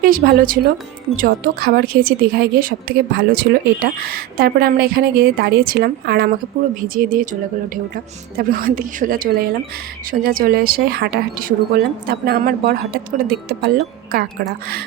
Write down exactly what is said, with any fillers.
বেশ ভালো ছিল। যত খাবার খেয়েছি দীঘায় গিয়ে সবথেকে ভালো ছিল এটা। তারপরে আমরা এখানে গিয়ে দাঁড়িয়েছিলাম আর আমাকে পুরো ভিজিয়ে দিয়ে চলে গেলো ঢেউটা। তারপরে ওখান থেকে সোজা চলে এলাম, সোজা চলে এসে হাঁটাহাঁটি শুরু করলাম। তারপরে আমার বর হঠাৎ করে দেখতে পারলো কাঁকড়া,